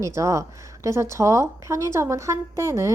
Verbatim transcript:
이죠. 그래서 저 편의점은 한때는